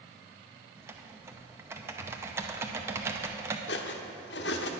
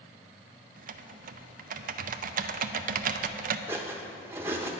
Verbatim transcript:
(no speech)